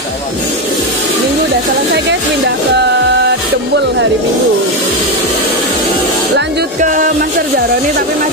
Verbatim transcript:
Minggu udah selesai guys, pindah ke Dempul hari Minggu. Lanjut ke Master Jaroni tapi masih